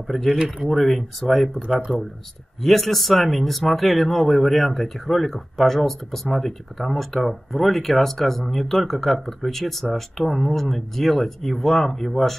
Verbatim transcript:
определить уровень своей подготовленности. Если сами не смотрели новые варианты этих роликов, пожалуйста, посмотрите, потому что в ролике рассказано не только как подключиться, а что нужно делать и вам, и вашему